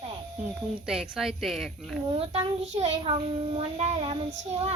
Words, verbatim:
แตกพุงแตกไส้แตกหมูตั้งชื่อไอ้ทองม้วนได้แล้วมันชื่อว่า